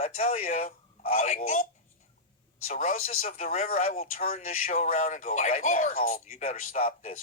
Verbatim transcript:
I tell you, I will, cirrhosis of the river, I will turn this show around and go right back home. You better stop this.